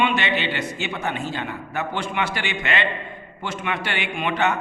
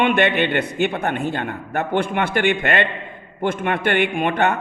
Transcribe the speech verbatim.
On that address, ये पता नहीं जाना। The postmaster A fat, postmaster एक मोटा